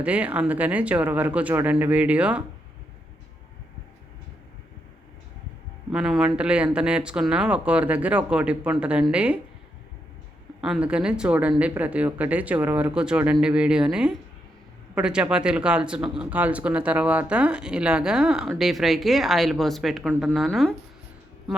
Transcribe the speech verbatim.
అదే అందుకని చివరి వరకు చూడండి వీడియో. మనం వంటలు ఎంత నేర్చుకున్నా ఒక్కొక్కరి దగ్గర ఒక్కో టిప్ ఉంటుందండి. అందుకని చూడండి, ప్రతి ఒక్కటి చివరి వరకు చూడండి వీడియోని. ఇప్పుడు చపాతీలు కాల్చు కాల్చుకున్న తర్వాత ఇలాగా డీప్ ఫ్రైకి ఆయిల్ పోసి పెట్టుకుంటున్నాను.